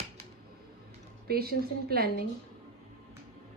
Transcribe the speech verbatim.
patience in planning,